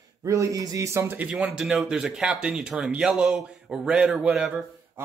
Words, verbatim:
Really easy. Some, if you want to denote there's a captain, you turn them yellow or red or whatever.